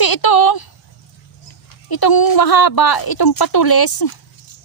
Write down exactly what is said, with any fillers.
Pati ito, itong mahaba, itong patulis.